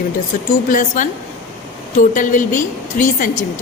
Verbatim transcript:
So two plus one, total will be three centimeters.